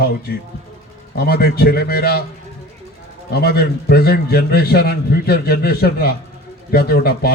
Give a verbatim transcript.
উচিত। আমাদের ছেলেমেয়েরা, আমাদের প্রেজেন্ট জেনারেশন অ্যান্ড ফিউচার জেনারেশনরা যাতে ওটা